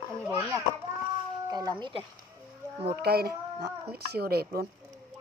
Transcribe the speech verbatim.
hai mươi bốn nha. Cây là mít này. Một cây này, đó, mít siêu đẹp luôn.